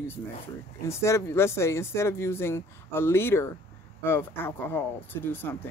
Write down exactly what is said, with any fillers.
use metric. Instead of, let's say, instead of using a liter of alcohol to do something,